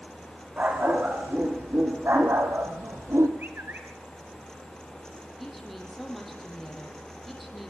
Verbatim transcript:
Each means so much to the other. Each need